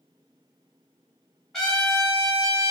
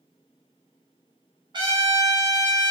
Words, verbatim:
(no speech)